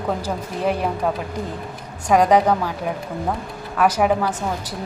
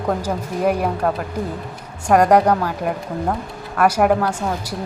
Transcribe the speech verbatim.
కొంచెం ఫ్రీ అయ్యాం కాబట్టి సరదాగా మాట్లాడుకుందాం. ఆషాఢ మాసం వచ్చింది